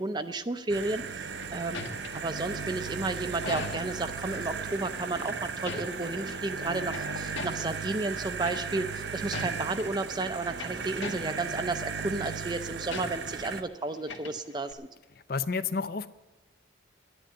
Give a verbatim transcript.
an die Schulferien. Ähm, aber sonst bin ich immer jemand, der auch gerne sagt: „Komm, im Oktober kann man auch mal toll irgendwo hinfliegen“, grade nach nach Sardinien zum Beispiel. Das muss kein Badeurlaub sein, aber dann kann ich die Insel ja ganz anders erkunden als wie jetzt im Sommer, wenn zig andere Tausende Touristen da sind. Was mir jetzt noch auf